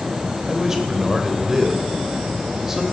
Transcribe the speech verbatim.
I wish Bernard had lived.